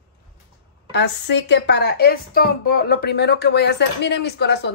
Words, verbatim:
Así que para esto, lo primero que voy a hacer, miren mis corazones.